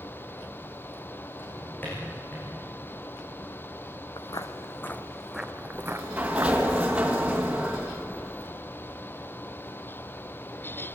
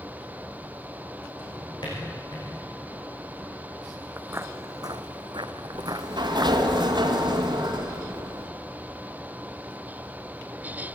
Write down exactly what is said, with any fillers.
(no speech)